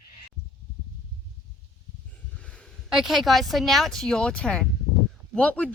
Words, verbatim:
Okay guys, so now it's your turn. What would